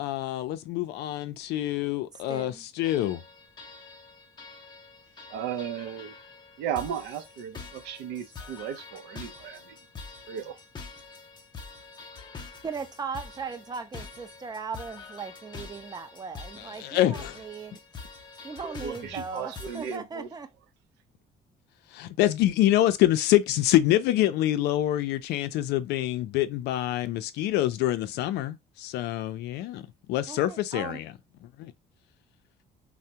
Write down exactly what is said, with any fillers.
Uh, let's move on to uh, Stu. Uh, yeah, I'm gonna ask her the fuck she needs two legs for anyway. I mean, real. Gonna talk, try to talk his sister out of like needing that leg. Like you don't need, you don't need those. Possibly need That's you know it's gonna significantly lower your chances of being bitten by mosquitoes during the summer. So yeah, less surface area. All right.